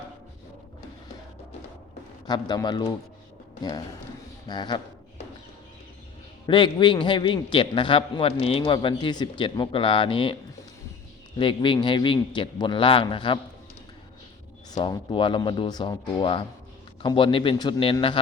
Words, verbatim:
ครับเรามาลูกเนี่ยนะครับเลขวิ่งให้วิ่งเจ็ดนะครับงวดนี้งวดวันที่สิบเจ็ดมกรานี้เลขวิ่งให้วิ่งเจ็ดบนล่างนะครับสองตัวเรามาดูสองตัวข้างบนนี้เป็นชุดเน้นนะครับ